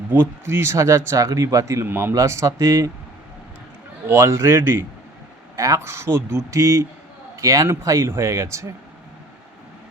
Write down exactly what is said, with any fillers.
বত্রিশ হাজার চাকরি বাতিল মামলার সাথে অলরেডি একশো দুটি ক্যান ফাইল হয়ে গেছে।